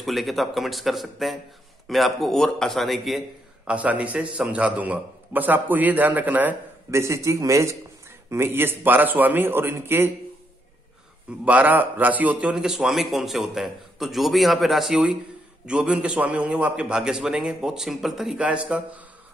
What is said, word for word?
को लेके तो आप कमेंट्स कर सकते हैं, मैं आपको और आसानी के आसानी से समझा दूंगा। बस आपको ये ध्यान रखना है बेसिक मेज में ये बारह स्वामी और इनके बारह राशि होते हैं और इनके स्वामी कौन से होते हैं। तो जो भी यहाँ पे राशि हुई, जो भी उनके स्वामी होंगे वो आपके भाग्य से बनेंगे। बहुत सिंपल तरीका है इसका।